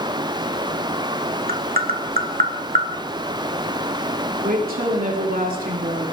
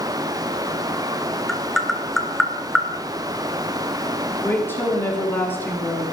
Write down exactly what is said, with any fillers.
Great tool and everlasting road.